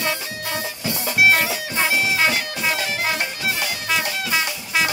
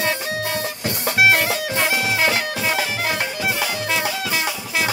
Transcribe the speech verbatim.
(no speech)